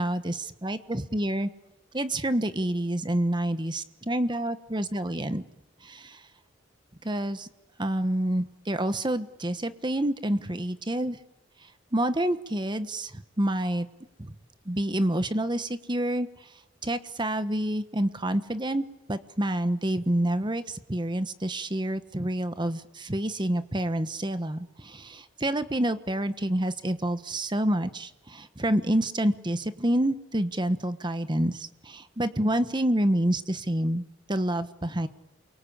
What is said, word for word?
Now, despite the fear, kids from the eighties and nineties turned out resilient because um, they're also disciplined and creative. Modern kids might be emotionally secure, tech savvy, and confident, but man, they've never experienced the sheer thrill of facing a parent's dialogue. Filipino parenting has evolved so much, from instant discipline to gentle guidance. But one thing remains the same, the love behind.